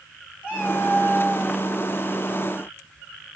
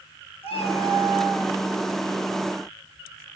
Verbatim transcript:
(no speech)